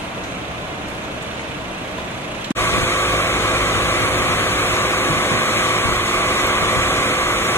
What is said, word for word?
(no speech)